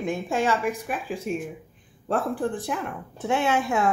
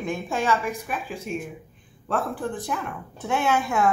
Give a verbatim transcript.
Pay off extractors here. Welcome to the channel. Today I have